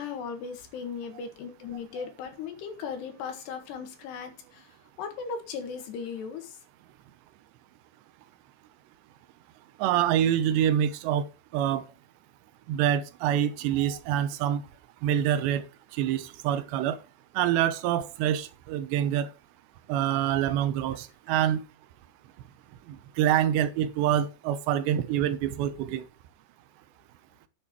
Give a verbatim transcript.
I've always been a bit intimidated, but making curry pasta from scratch, what kind of chilies do you use? Uh, I usually a mix of uh, breads, eye chilies, and some milder red chilies for color, and lots of fresh uh, ginger, uh, lemongrass, and galangal. It was a forget even before cooking.